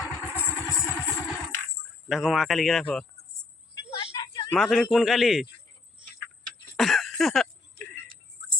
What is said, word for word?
দেখো মা কালীকে দেখো। মা তুমি কোন কালী?